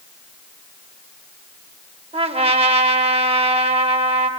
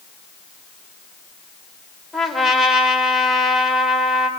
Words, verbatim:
(no speech)